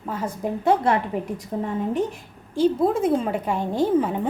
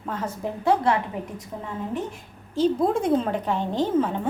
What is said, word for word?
మా హస్బెండ్తో ఘాటు పెట్టించుకున్నానండి. ఈ బూడిద గుమ్మడికాయని మనము